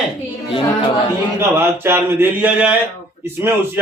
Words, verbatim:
तीन का भाग चार में दे लिया जाए, इसमें उसी